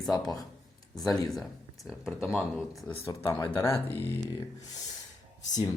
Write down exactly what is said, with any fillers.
запах заліза. Це притаманно от сортам Айдарет і всім